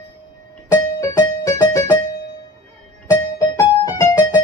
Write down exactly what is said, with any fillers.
(no speech)